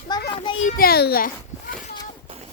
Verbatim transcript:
Maar naar iedereen.